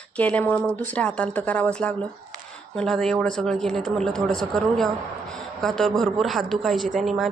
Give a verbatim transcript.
केल्यामुळं मग दुसऱ्या हाताला तर करावंच लागलं. म्हणलं आता एवढं सगळं केलं तर म्हणलं थोडंसं करून घ्यावं, का तर भरपूर हात दुखायचे त्यांनी माझे.